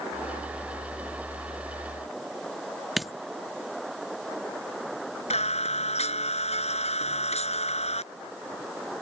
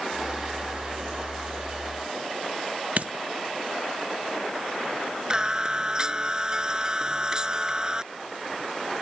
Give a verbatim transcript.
(no speech)